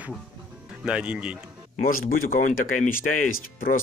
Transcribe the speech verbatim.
Фу. На один день. Может быть, у кого-нибудь такая мечта есть, просто